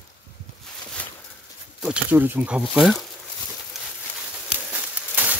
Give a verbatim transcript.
또 저쪽으로 좀 가볼까요?